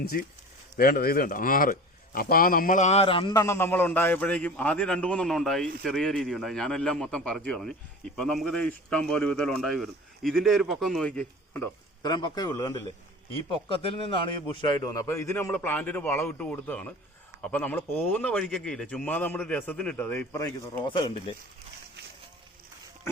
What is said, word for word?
അഞ്ച് വേണ്ടത് ഇത് കണ്ടോ ആറ്. അപ്പോൾ ആ നമ്മൾ ആ രണ്ടെണ്ണം നമ്മൾ ഉണ്ടായപ്പോഴേക്കും ആദ്യം രണ്ട് മൂന്നെണ്ണം ഉണ്ടായി, ചെറിയ രീതി ഉണ്ടായി. ഞാനെല്ലാം മൊത്തം പറിച്ചു കളഞ്ഞു. ഇപ്പം നമുക്കിത് ഇഷ്ടം പോലെ വിധത്തിൽ ഉണ്ടായി വരും. ഇതിൻ്റെ ഒരു പൊക്കം നോക്കിക്കേ, കണ്ടോ ഇത്രയും പൊക്കേ ഉള്ളൂ, കണ്ടില്ലേ? ഈ പൊക്കത്തിൽ നിന്നാണ് ഈ ബുഷായിട്ട് വന്നത്. അപ്പോൾ ഇതിന് നമ്മൾ പ്ലാന്റിന് വളം ഇട്ട് കൊടുത്തതാണ്. അപ്പോൾ നമ്മൾ പോകുന്ന വഴിക്കൊക്കെ ഇല്ല, ചുമ്മാ നമ്മൾ രസത്തിനിട്ടത്. ഇപ്പറേക്ക് റോസ കണ്ടില്ലേ,